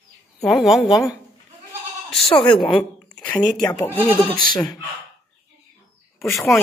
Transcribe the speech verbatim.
汪汪汪，吃了还汪，看你爹包给你都不吃，不是黄。